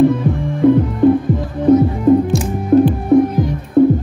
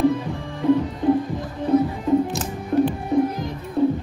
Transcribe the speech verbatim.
(no speech)